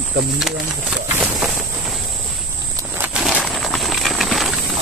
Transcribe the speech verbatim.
ఇంకా ముందు కానీ